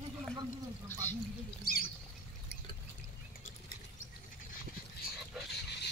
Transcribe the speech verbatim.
(no speech)